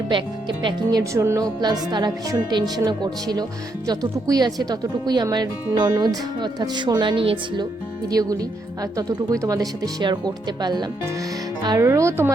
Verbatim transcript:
Bag প্যাকিংয়ের জন্য, plus তারা ভীষণ টেনশনও করছিল। যতটুকুই আছে ততটুকুই আমার ননদ অর্থাৎ সোনা নিয়েছিল ভিডিওগুলি, আর ততটুকুই তোমাদের সাথে শেয়ার করতে পারলাম। আরও তোমার